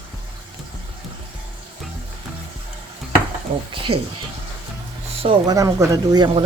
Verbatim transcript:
Okay, so what I'm gonna do, I'm gonna